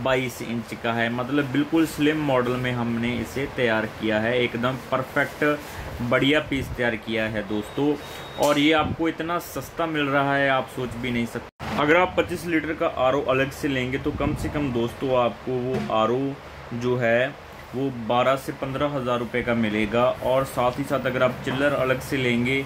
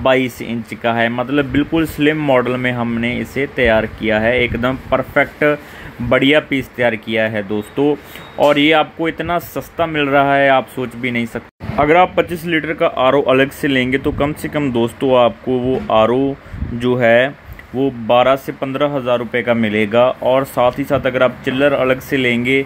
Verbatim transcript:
बाईस इंच का है, मतलब बिल्कुल स्लिम मॉडल में हमने इसे तैयार किया है, एकदम परफेक्ट बढ़िया पीस तैयार किया है दोस्तों। और ये आपको इतना सस्ता मिल रहा है आप सोच भी नहीं सकते। अगर आप पच्चीस लीटर का आर ओ अलग से लेंगे तो कम से कम दोस्तों आपको वो आर ओ जो है वो बारह से पंद्रह हज़ार रुपये का मिलेगा। और साथ ही साथ अगर आप चिल्लर अलग से लेंगे